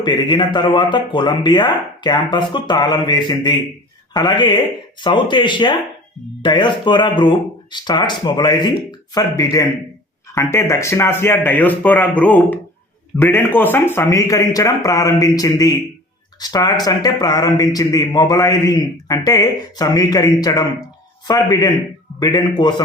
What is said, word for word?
పెరిగిన తర్వాత కొలంబియా క్యాంపస్కు తాళం వేసింది. అలాగే south Asia diaspora group starts mobilising for Biden. అంటే దక్షిణాసియా డయాస్పోరా గ్రూప్ బిడెన్ కోసం సమీకరించడం ప్రారంభించింది. స్టార్ట్స్ అంటే ప్రారంభించింది, మొబిలైజింగ్ అంటే సమీకరించడం, ఫర్ బిడెన్ బిడెన్ కోసం.